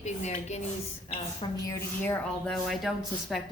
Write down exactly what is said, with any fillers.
Keeping their guineas uh, from year to year, although I don't suspect